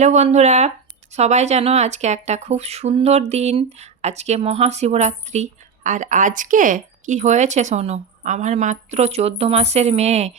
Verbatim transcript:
Hello বন্ধুরা, সবাই জানো আজকে একটা খুব সুন্দর দিন। আজকে মহাশিবরাত্রি। আর আজকে কি হয়েছে শোনো। আমার মাত্র চোদ্দো মাসের মেয়ে